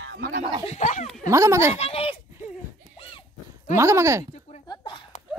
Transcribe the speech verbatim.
Maga maga. Maga maga. Maga maga.